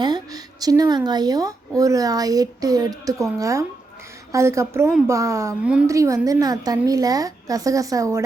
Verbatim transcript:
சின்ன வெங்காயம் ஒரு எட்டு எடுத்துக்கோங்க. அதுக்கப்புறம் பா முந்திரி வந்து நான் தண்ணியில் கசகசாவோட